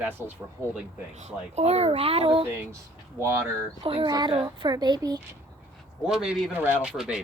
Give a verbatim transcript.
vessels for holding things, like or other, a rattle. other things, water, or things a rattle like that. for a baby. Or maybe even a rattle for a baby.